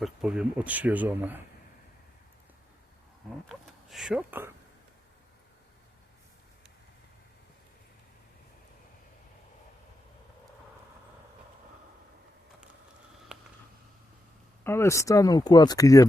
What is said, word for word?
tak powiem, odświeżone. O, siok. Ale stanu układki nie